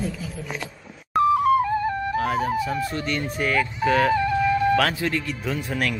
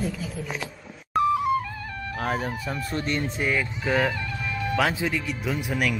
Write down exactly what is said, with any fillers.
देखने के लिए। आज हम शमसुद्दीन से एक बांसुरी की धुन सुनेंगे।